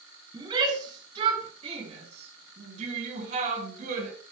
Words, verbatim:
Mister Penis, do you have good